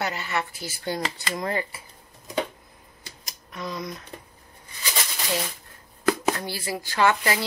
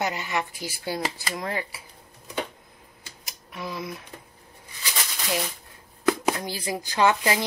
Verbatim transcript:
about a half teaspoon of turmeric. Um, okay, I'm using chopped onion.